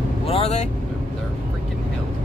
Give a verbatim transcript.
What are they? They're freaking hell.